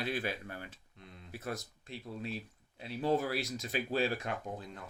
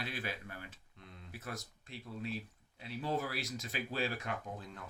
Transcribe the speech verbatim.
do with it at the moment, mm. because people need any more of a reason to think we're the couple. We're not.